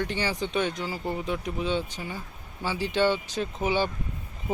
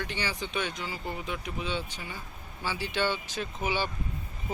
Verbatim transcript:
আছে তো এর জন্য কবুতরটি বোঝা যাচ্ছে না। মাদিটা হচ্ছে খোলা